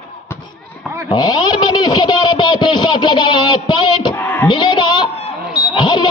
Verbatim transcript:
और मनीष के द्वारा बेहतरीन शॉट लगाया है, पॉइंट मिलेगा हरियाणा।